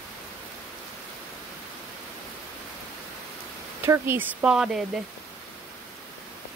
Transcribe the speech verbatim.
Turkey spotted.